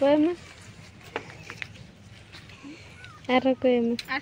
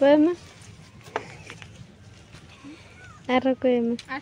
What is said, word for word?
Kowe mah. Aro kowe mah.